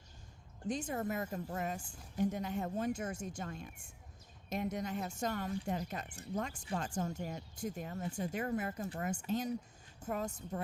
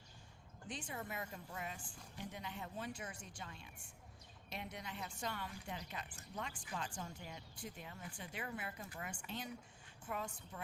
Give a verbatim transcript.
These are American breasts, and then I have one Jersey Giants. And then I have some that got black spots on to them, and so they're American breasts and cross breasts.